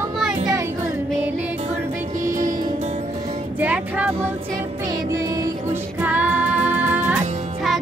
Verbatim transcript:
সময়টাই গোলমেলে করবে কি জ্যাঠা বলছে পেদে উস্কা